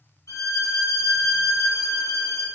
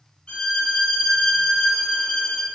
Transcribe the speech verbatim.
(no speech)